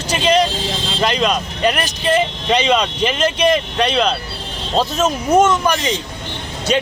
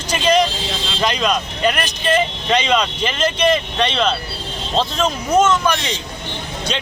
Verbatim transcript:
থেকে driver, অ্যারেস্টকে driver, জেলেকে driver, অথচ মূল মালিক